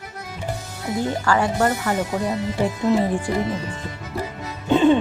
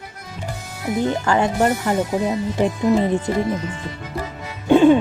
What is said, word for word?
দিয়ে আর একবার ভালো করে আমি এটা একটু নেড়ে চেড়ে নেব।